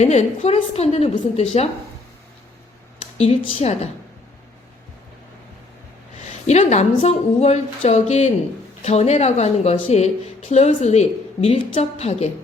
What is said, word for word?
얘는 correspond는 무슨 뜻이야? 일치하다. 이런 남성 우월적인 견해라고 하는 것이 closely, 밀접하게